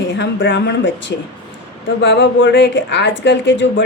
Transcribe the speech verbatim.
हम ब्राह्मण बच्चे। तो बाबा बोल रहे हैं कि आजकल के जो बड़े